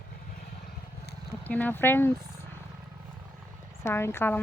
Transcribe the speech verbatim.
ఓకేనా ఫ్రెండ్స్, సాయంకాలం